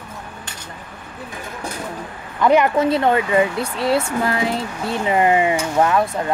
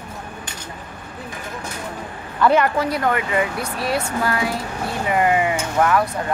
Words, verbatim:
Ari akong in order. This is my dinner. Wow, sarap.